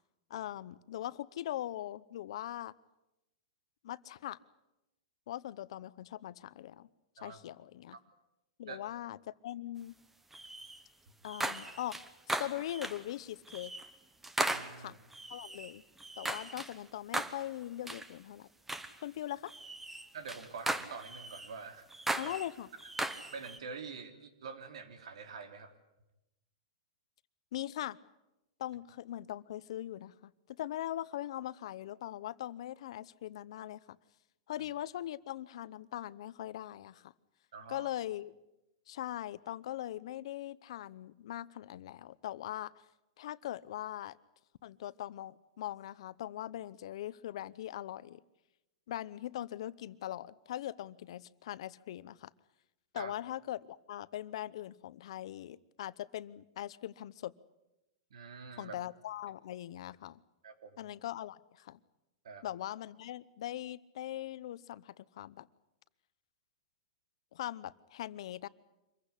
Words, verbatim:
เอ่อ หรือว่าคุกกี้โด หรือว่า มัตจะ เพราะว่าส่วนตัวตองเป็นคนชอบมัตจะอยู่แล้ว ชาเขียว อย่างเงี้ย หรือว่าจะเป็น เอ่อ อ้อ สตรอเบอร์รี หรือบลูเบอร์รีชีสเค้ก ค่ะ เท่านั้นเลย แต่ว่านอกจากนั้นตองไม่ค่อยเลือกอย่างอื่นเท่าไร คุณฟิลล่ะคะ? ก็เดี๋ยวผมขอถามต่อนิดหนึ่งก่อนว่า อ๋อ ได้เลยค่ะ เบน แอนด์ เจอร์รี่ รสนั้นเนี่ยมีขายในไทยไหมครับ? มีค่ะ ตองเคย เหมือนตองเคยซื้ออยู่นะคะ แต่จำไม่ได้ว่าเขายังเอามาขายอยู่หรือเปล่า เพราะว่าตองไม่ได้ทานไอศกรีมนานมากเลยค่ะ พอดีว่าช่วงนี้ตองทานน้ำตาลไม่ค่อยได้อะค่ะ อ๋ก็เลอ ย ใช่ ตองก็เลยไม่ได้ทานมากขนาดนั้นแล้ว แต่ว่าถ้าเกิดว่า ส่วนตัวตองมอง มองนะคะ ตองว่า เบน แอนด์ เจอร์รี่ คือแบรนด์ที่อร่อย แบรนด์หนึ่งที่ตองจะเลือกกินตลอด ถ้าเกิดตองกินไอศ ทานไอศกรีมอะค่ะ แตค่รับ ว่าถ้าเกิดว่าเป็นแบรนด์อื่นของไทย อาจจะเป็นไอศกรีมทำสด อืม ของแแบต่บ ละเจ้า อะไรอย่างเงี้ยค่ะ ครับผม อันนั้นก็อร่อยค่ะ ครับ แบบว่ามันได้ ได้ ได้รู้สัมผัสถึงความแบบ ความแบบ handmade อะ